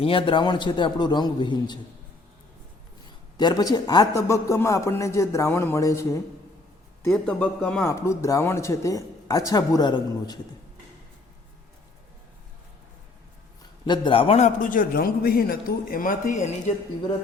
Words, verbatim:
અહીંયા દ્રાવણ છે તે આપણું રંગવિહીન છે. ત્યાર પછી આ તબક્કામાં આપણને જે દ્રાવણ મળે છે તે તબક્કામાં આપણું દ્રાવણ છે તે આછા ભૂરા રંગનું છે. એટલે દ્રાવણ આપણું જે રંગવિહીન હતું એમાંથી એની જે તીવ્રતા